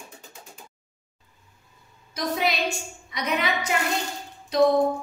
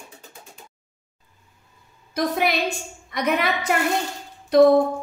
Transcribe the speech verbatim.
तो फ्रेंड्स, अगर आप चाहें तो